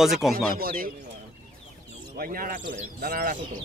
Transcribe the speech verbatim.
কত কম না